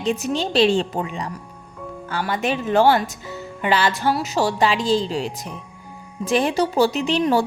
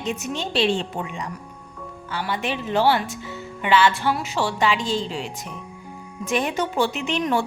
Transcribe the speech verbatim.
Luggage নিয়ে বেরিয়ে পড়লাম। আমাদের লঞ্চ রাজহংস দাঁড়িয়েই রয়েছে। যেহেতু প্রতিদিন নদী